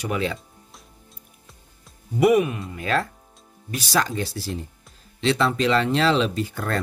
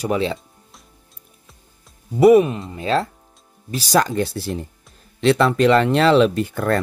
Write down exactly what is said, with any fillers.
Coba lihat. Boom ya. Bisa guys di sini. Jadi tampilannya lebih keren.